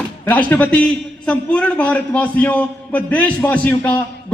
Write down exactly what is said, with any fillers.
राष्ट्रपति संपूर्ण भारतवासियों व देशवासियों का